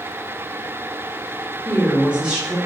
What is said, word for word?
Here was a strip